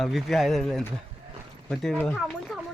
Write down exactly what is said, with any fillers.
बी P आहे पण ते